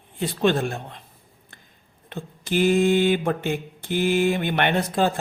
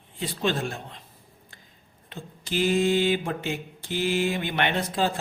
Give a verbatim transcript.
इसको इधर ले आऊँगा तो के बटे के, ये माइनस का था